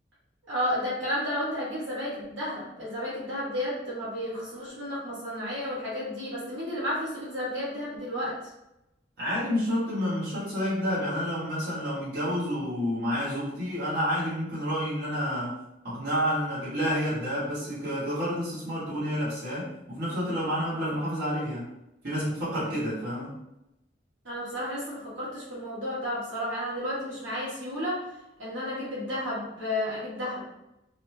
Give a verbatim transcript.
اه، ده الكلام ده لو انت هتجيب سبائك الذهب. سبائك الذهب ديت ما بيخصموش منك مصنعية والحاجات دي، بس مين اللي معاه فلوس يجيب سبائك ذهب دلوقتي؟ عادي، مش شرط مش شرط سواق ده. يعني انا لو مثلا لو متجوز ومعايا زوجتي، انا عادي ممكن رايي ان انا اقنعها ان اجيب لها هي الدهب، بس ك- كغرض استثمار تكون هي لابساه، وفي نفس الوقت لو معانا مبلغ نحافظ عليه يعني. في ناس بتفكر كده، فاهم؟ انا بصراحة لسه ما فكرتش في الموضوع ده بصراحة. انا دلوقتي مش معايا سيولة ان انا اجيب الذهب، اجيب ذهب.